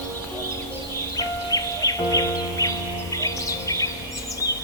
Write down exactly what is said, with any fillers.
(no speech)